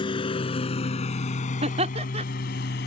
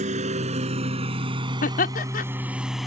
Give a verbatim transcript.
(no speech)